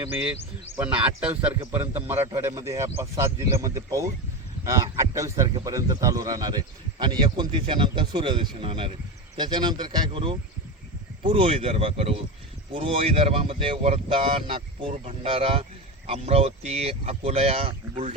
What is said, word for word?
मे पण अठ्ठावीस तारखेपर्यंत मराठवाड्यामध्ये ह्या सात जिल्ह्यामध्ये पाऊस अठ्ठावीस तारखेपर्यंत चालू राहणार आहे आणि एकोणतीसच्या नंतर सूर्यदर्शन होणार आहे. त्याच्यानंतर काय करू, पूर्व विदर्भाकडे. पूर्व विदर्भामध्ये वर्धा, नागपूर, भंडारा, अमरावती, अकोला, बुलढाणा